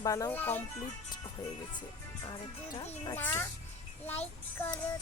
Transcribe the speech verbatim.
বানাও কমপ্লিট হয়ে গেছে, আরেকটা আছে। লাইক করো,